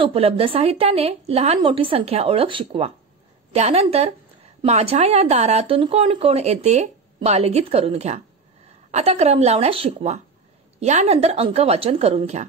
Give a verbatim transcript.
उपलब्ध साहित्याने लहान मोठी संख्या ओळख शिकवा. त्यानंतर माझ्या या दारातून कोण कोण येते बालगीत करून घ्या. आता क्रम लावण्यास शिकवा. यानंतर अंक वाचन करून घ्या.